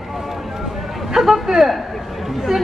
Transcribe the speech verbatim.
家族